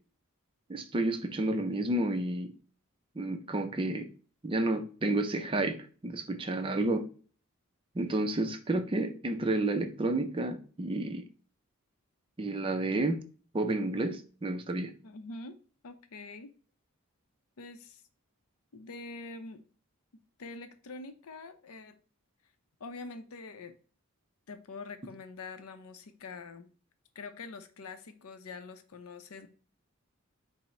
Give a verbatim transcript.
estoy escuchando lo mismo y mm, como que ya no tengo ese hype de escuchar algo. Entonces creo que entre la electrónica y, y la de pop en inglés me gustaría. Ujú, ok. Pues de, de electrónica, eh, obviamente eh, te puedo recomendar la música, creo que los clásicos ya los conoces,